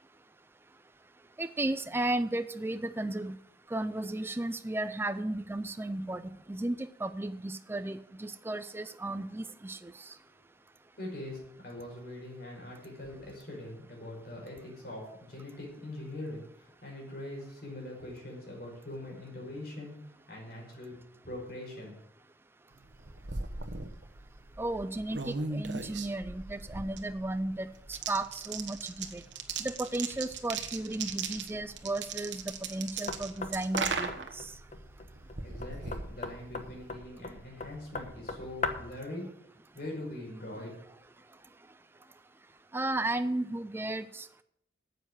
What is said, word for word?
It is, and that's why the conser- conversations we are having become so important, isn't it? Public discourse- discourses on these issues. It is. I was reading an article yesterday about the ethics of genetic engineering, and it raised similar questions about human intervention and natural progression. Oh, genetic Roman dice. engineering, that's another one that sparks so much debate. The potentials for curing diseases versus the potential for designer babies. Exactly. The line between healing and enhancement is so blurry. Where do we draw it? Uh, and who gets